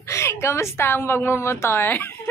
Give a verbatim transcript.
Kamusta ang pagmumotor?